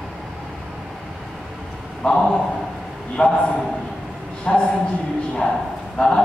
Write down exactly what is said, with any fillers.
まもなくにばん線、北千住行きが